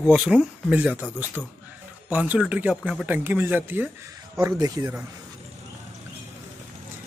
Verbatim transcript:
Washroom मिल जाता है दोस्तों। पाँच सौ लीटर की आपको यहाँ पर टंकी मिल जाती है। और देखिए ज़रा